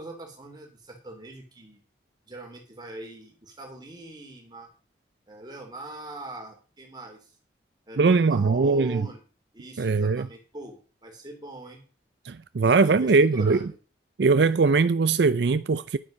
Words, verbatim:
as atrações, né, do sertanejo, que geralmente vai aí Gustavo Lima, é, Leonardo, quem mais? É, Bruno e Marrone. Isso, é. Exatamente. Pô, vai ser bom, hein? Vai, vai mesmo. Eu recomendo você vir, porque